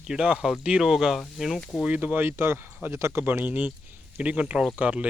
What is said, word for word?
ਜਿਹੜਾ ਹਲਦੀ ਰੋਗ ਆ ਇਹਨੂੰ ਕੋਈ ਦਵਾਈ ਤਾਂ ਅੱਜ ਤੱਕ ਬਣੀ ਨਹੀਂ ਜਿਹੜੀ ਕੰਟਰੋਲ ਕਰ ਲੇ।